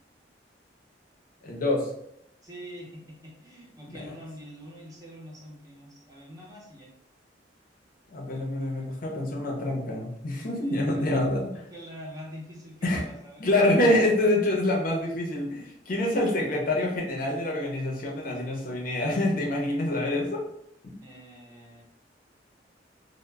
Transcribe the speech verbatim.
El dos. Sí, no quedaron ni el uno y el cero en las últimas. A ver, una más y ya. A ver, a ver, a ver, déjame pensar una trampa, ¿no? Ya no te va. Fue la más difícil que todas, ¿sabes? Claro, esta de hecho es la más difícil. ¿Quién es el secretario general de la Organización de Naciones Unidas? ¿Te imaginas saber eso? Eh,